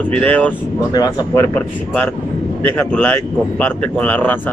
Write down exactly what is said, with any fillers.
videos donde vas a poder participar. Deja tu like, comparte con la raza.